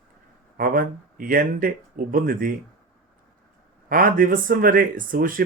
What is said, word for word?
അവൻ എൻ്റെ ഉപനിധി. ആ ദിവസം വരെ സൂക്ഷിപ്പാൻ